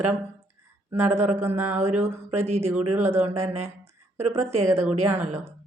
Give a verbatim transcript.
നട തുറക്കുന്ന ആ ഒരു പ്രതീതി കൂടി ഉള്ളതുകൊണ്ട് തന്നെ ഒരു പ്രത്യേകത കൂടിയാണല്ലോ.